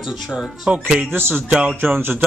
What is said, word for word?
The chart. Okay, this is Dow Jones.